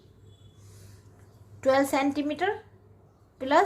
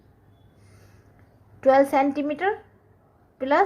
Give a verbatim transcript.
twelve centimeter plus